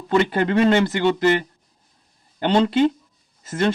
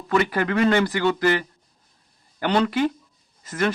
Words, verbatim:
পরীক্ষার বিভিন্ন এমসিকিউতে, এমনকি সৃজন